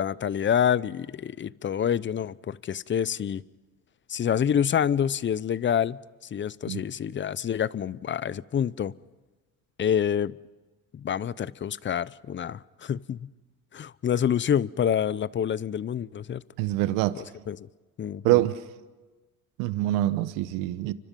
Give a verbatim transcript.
natalidad y, y todo ello, ¿no? Porque es que si, si se va a seguir usando, si es legal, si esto, si, si ya se llega como a ese punto, eh, vamos a tener que buscar una, una solución para la población del mundo, ¿cierto? Es verdad. ¿Vos qué pensás? Mm. Pero, mm, bueno, no, sí, sí.